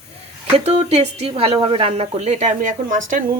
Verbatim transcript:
খেতেও টেস্টি ভালোভাবে রান্না করলে। এটা আমি এখন মাছটা নুন